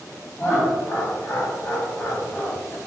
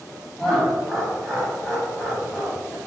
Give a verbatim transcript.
(no speech)